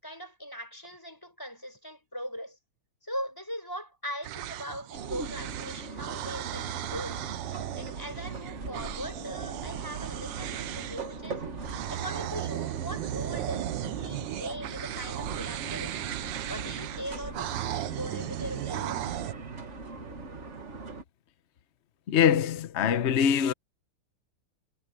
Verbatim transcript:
kind of inactions into consistent progress. So this is what I think about the procrastination nowadays. And as I move forward, uh, I have a question for you, which is, according to you, what role does routine play in the kind of productivity? What do you say about routine in our everyday life? Yes, I believe